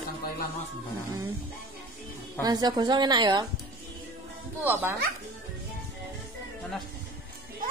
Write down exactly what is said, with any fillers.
Sang Thailand mas. Mm-hmm. Nasi gosong enak ya? Itu apa? Panas.